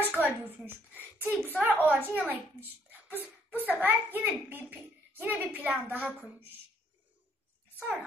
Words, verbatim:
Başka ağacı uçmuş. Tilki bu sefer o ağacın yanına gitmiş. Bu, bu sefer yine bir, yine bir plan daha kurmuş. Sonra